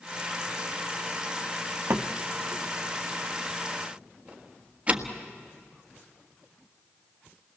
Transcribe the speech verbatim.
(no speech)